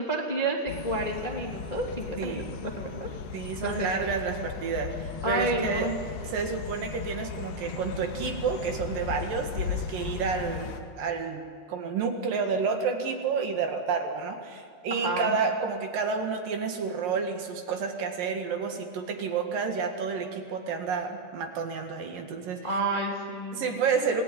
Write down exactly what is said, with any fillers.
Partidas de cuarenta minutos, cincuenta minutos más o menos. Sí, son largas las partidas. Pero Ay, es que no. se supone que tienes como que con tu equipo, que son de varios, tienes que ir al, al como núcleo del otro equipo y derrotarlo, ¿no? Y Ajá. cada, como que cada uno tiene su rol y sus cosas que hacer, y luego si tú te equivocas ya todo el equipo te anda matoneando ahí, entonces Ay, sí. sí puede ser un